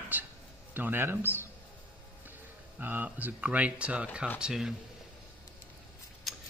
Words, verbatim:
Don Adams. Uh, it was a great uh, cartoon